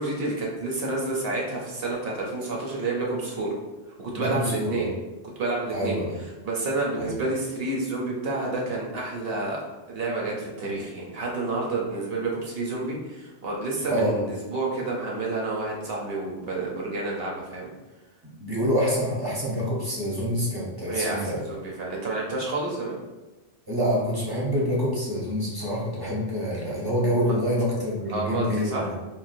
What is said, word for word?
بروجكت اللي كانت لسه نازله ساعتها في السنه بتاعت ألفين وتسعتاشر اللي هي بلاك اوبس فور. وكنت بلاك بلعب اوبس فور. الاثنين كنت بلعب الاثنين ايوه. بس انا بالنسبه لي ايوه. ثري الزومبي بتاعها ده كان احلى لعبه جت في التاريخ يعني لحد النهارده بالنسبه لي بلاك اوبس ثري زومبي. لسه من اه، اسبوع كده مأملها انا وواحد صاحبي وب- ورجعنا نلعبها فاهم. بيقولوا احسن احسن بلاك اوبس زومبيز كانت هي ثري احسن فعلا. زومبي فعلا، انت ما لعبتهاش خالص زمان؟ لا، ما كنتش بحب البلاك اوبس زومبيز بصراحه، كنت بحب اللي هو جو الاونلاين اكتر، اه، الجيم المالتي صح. بلاي.